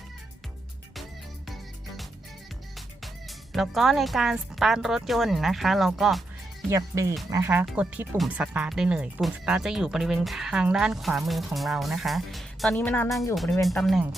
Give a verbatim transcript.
แล้วก็ในการสตาร์ทรถยนต์นะคะเราก็เหยียบเบรกนะคะกดที่ปุ่มสตาร์ทได้เลยปุ่มสตาร์ทจะอยู่บริเวณทางด้านขวามือของเรานะคะตอนนี้แม่น้ำนั่งอยู่บริเวณตำแหน่ง